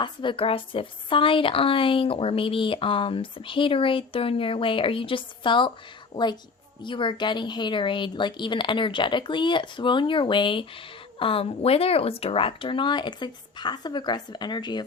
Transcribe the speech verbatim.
passive-aggressive side-eyeing, or maybe um, some haterade thrown your way, or you just felt like you were getting haterade, like even energetically thrown your way, um, whether it was direct or not, it's like this passive-aggressive energy of